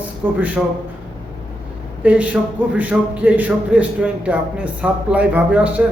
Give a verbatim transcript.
Coffee shop, এইসব coffee shop কি এইসব রেস্টুরেন্টে আপনি সাপ্লাইভাবে আসেন?